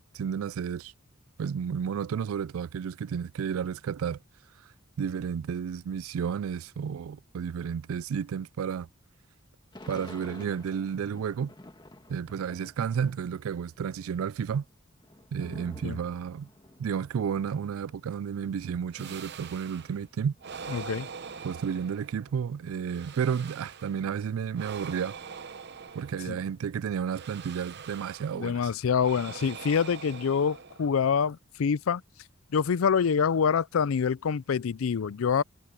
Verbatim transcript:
tienden a ser pues muy monótonos, sobre todo aquellos que tienes que ir a rescatar diferentes misiones o, o diferentes ítems para, para subir el nivel del, del juego. Eh, pues a veces cansa, entonces lo que hago es transiciono al FIFA. Eh, en FIFA, digamos que hubo una, una época donde me envicié mucho, sobre todo con el Ultimate Team, Ok. construyendo el equipo, eh, pero ah, también a veces me, me aburría porque Sí. había gente que tenía unas plantillas demasiado buenas. Demasiado buena. Sí, fíjate que yo jugaba FIFA. Yo FIFA lo llegué a jugar hasta nivel competitivo. Yo